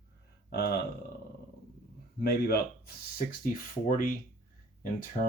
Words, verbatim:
uh, maybe about sixty forty in terms